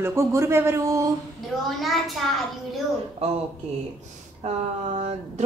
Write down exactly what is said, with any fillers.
గురువు ఎవరు? ద్రోణాచార్యులు. ఓకే.